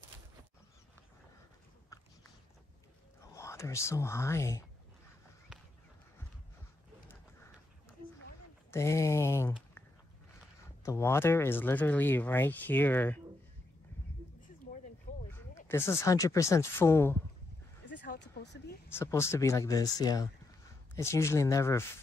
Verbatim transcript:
The water is so high. Dang. The water is literally right here. This is more than full, isn't it? This is one hundred percent full. Is this how it's supposed to be? It's supposed to be like this, yeah. It's usually never